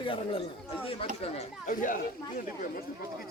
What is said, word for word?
அப்படியா?